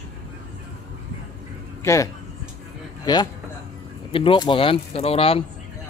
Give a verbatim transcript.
Oke. Oke ya. Tapi drop bahkan, ada orang.